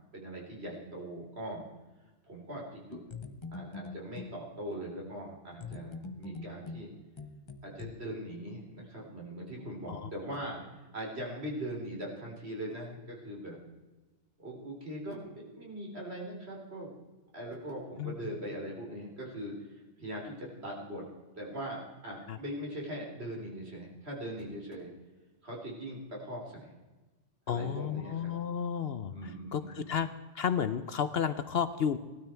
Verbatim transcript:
เป็นอะไรที่ใหญ่โตก็ผมก็อีกอาจอาจจะไม่ตอบโต้เลยแล้วก็อาจจะมีการที่อาจจะเดินหนีนะครับเหมือนเหมือนที่คุณบอกแต่ว่าอาจยังไม่เดินหนีดับทันทีเลยนะก็คือแบบโอเคก็ไม่มีอะไรนะครับก็แล้วก็ผมก็เดินไปอะไรพวกนี้ก็คือพยายามที่จะตัดบทแต่ว่าอ่ะไม่ไม่ใช่แค่เดินหนีเฉยๆถ้าเดินหนีเฉยๆเขาจะยิ่งตะคอกใส่อะอ๋อไรพวกนี้ครับอืมก็คือถ้าถ้าเหมือนเขากำลังตะคอกอยู่